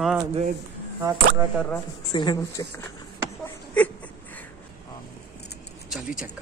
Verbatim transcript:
हाँ हाँ कर रहा कर रहा चल ही चेक कर